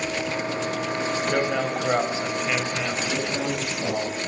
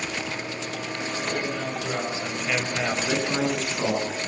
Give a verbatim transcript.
Go down the route and check out this one.